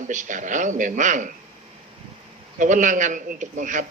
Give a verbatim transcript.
Sampai sekarang memang kewenangan untuk menghapus